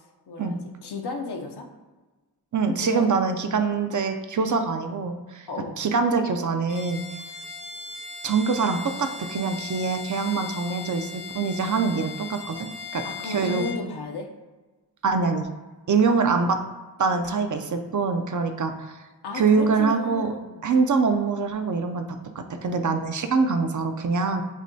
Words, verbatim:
뭐라 하지? 응. 기간제 교사? 응, 지금 나는 기간제 교사가 아니고 어. 기간제 교사는 전교사랑 똑같아. 그냥 기회, 계약만 정해져 있을 뿐이지 하는 일은 똑같거든. 그러니까 아, 결국 임용도 봐야 돼? 아니 아니 임용을 안 받다는 차이가 있을 뿐. 그러니까 아 교육을 하고 그렇구나. 행정 업무를 하고 이런 건 다 똑같아. 근데 나는 시간 강사로 그냥